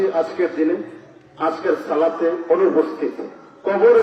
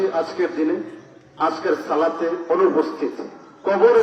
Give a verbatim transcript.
আজকের দিনে আজকের সালাতে অনুপস্থিত কবর